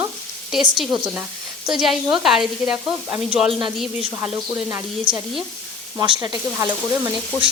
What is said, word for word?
Tasty হতো না। তো যাই হোক, আর এদিকে দেখো আমি জল না দিয়ে বেশ ভালো করে নাড়িয়ে চাড়িয়ে মশলাটাকে ভালো করে মানে কষিয়ে